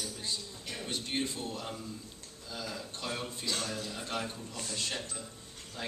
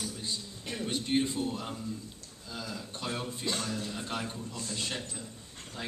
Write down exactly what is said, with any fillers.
It was, it was beautiful um, uh, choreography by a, a guy called Hofesh Shechter.